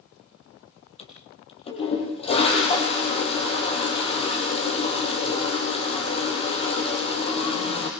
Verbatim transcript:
(no speech)